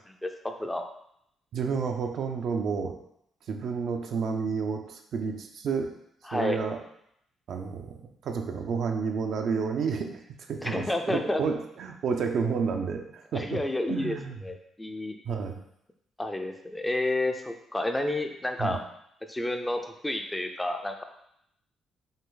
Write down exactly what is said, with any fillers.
ですか、普段。自分はほとんどもう自分のつまみを作りつつ、そはい。れがあの家族のご飯にもなるように作ってます。お横着もんなんで。いやいや、いいですね。いい、はあれですね。えー、そっか。え、何、なんい。はか、い。自分の得意というか、なんか、